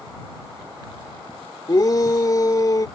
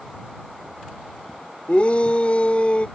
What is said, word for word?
Ooh.